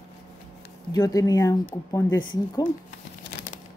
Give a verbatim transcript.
Yo tenía un cupón de cinco